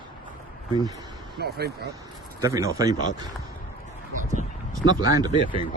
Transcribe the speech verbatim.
I mean, not a theme park. Definitely not a theme park. It's enough land to be a theme park.